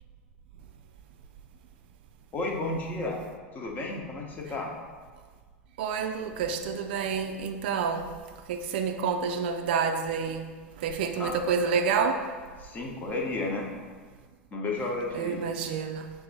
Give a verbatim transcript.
Oi, bom dia. Tudo bem? Como é que você tá? Oi, Lucas, tudo bem? Então, o que que você me conta de novidades aí? Tem feito muita Ah, coisa legal? sim, correria, né? Não vejo a hora Eu de, imagino.